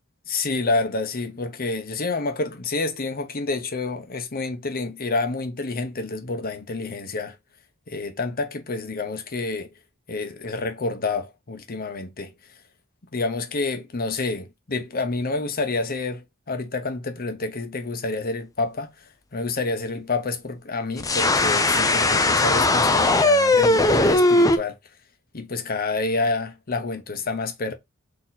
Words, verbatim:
Sí, la verdad, sí, porque yo sí me acuerdo, sí, Stephen Hawking de hecho es muy inteligente, era muy inteligente, él desbordaba inteligencia, eh, tanta que pues digamos que es, es recordado últimamente. Digamos que, no sé, de- a mí no me gustaría ser, ahorita cuando te pregunté que si te gustaría ser el papa, no me gustaría ser el papa es por a mí porque siento que tengo esa responsabilidad de educación espiritual y pues cada día la juventud está más perdida